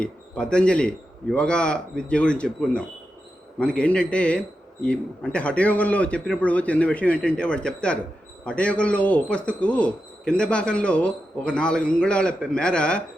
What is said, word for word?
పతంజలి యోగా విద్య గురించి చెప్పుకుందాం. మనకి ఏంటంటే ఈ అంటే హఠయోగంలో చెప్పినప్పుడు చిన్న విషయం ఏంటంటే వాళ్ళు చెప్తారు, హఠయోగంలో ఉపస్థకు కింద భాగంలో ఒక నాలుగు అంగుళాల మేర